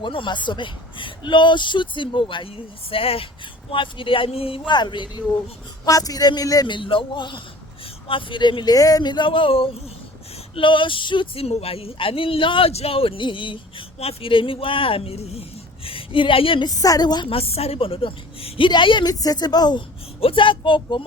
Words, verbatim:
Wọ́n náà máa sọ bẹ́ẹ̀ lóṣù tí mo wà yìí sẹ́ wọ́n á fi re mi wá rere o wọ́n á fi re mi lé mi lọ́wọ́ wọ́n á fi re mi lé mi lọ́wọ́ o lóṣù tí mo wà yìí àní lọ́jọ́ òní yìí wọ́n á fi re mi wá mi rí ire ayé mi sáré wá máa sáré bọ̀ lọ́dọ̀ mi ire ayé mi tètè bọ̀ o ó tá kó kó